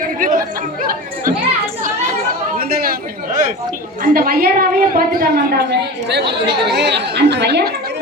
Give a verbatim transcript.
அந்த வையராவையே பார்த்துட்டாங்க. அந்த வையர்